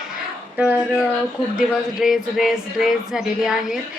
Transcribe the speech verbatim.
तर खूप दिवस ड्रेस ड्रेस ड्रेस झालेले आहेत.